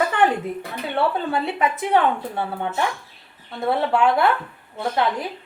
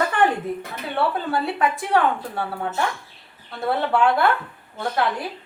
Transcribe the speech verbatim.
ఉడకాలి ఇది, అంటే లోపల మళ్ళీ పచ్చిగా ఉంటుంది అన్నమాట, అందువల్ల బాగా ఉడకాలి.